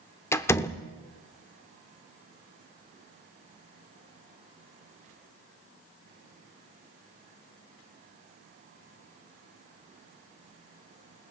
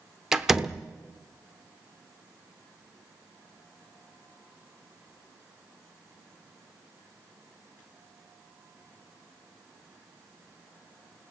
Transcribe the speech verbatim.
(no speech)